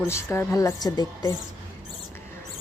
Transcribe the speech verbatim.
পরিষ্কার, ভালো লাগছে দেখতে।